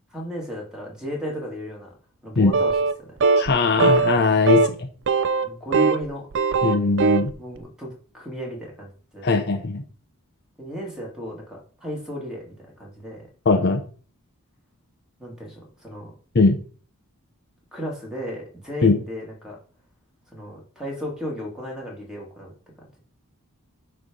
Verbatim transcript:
さんねん生だったら自衛隊とかでいるようなあの棒倒しですよね。はあ、ああ、いいっすね。ゴリゴリの、うん。もうと組合みたいな感じで。はいはいはい。でにねん生だと、なんか体操リレーみたいな感じで、はいはい。なんて言うんでしょう、その、うん。クラスで全員で、なんか、その体操競技を行いながらリレーを行うって感じ。